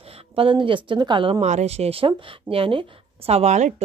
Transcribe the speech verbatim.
അപ്പോൾ അതൊന്ന് ജസ്റ്റ് ഒന്ന് കളർ മാറിയ ശേഷം ഞാൻ സവാള ഇട്ടു